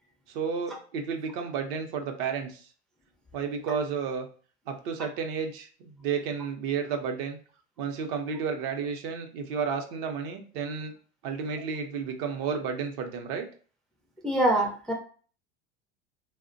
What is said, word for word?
So it will become burden for the parents. Why? Because uh, up to certain age they can bear the burden. Once you complete your graduation, if you are asking the money, then ultimately it will become more burden for them, right? Yeah,